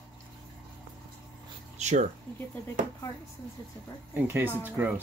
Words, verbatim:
Sure. You get the bigger part since it's a birthday. In case it's gross.